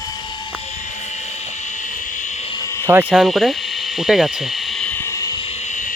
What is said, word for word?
সবাই স্নান করে উঠে গেছে।